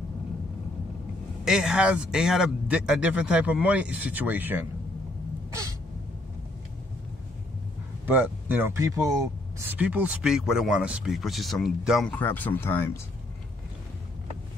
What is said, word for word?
it has it had a, a different type of money situation. But you know, people people speak what they want to speak, which is some dumb crap sometimes.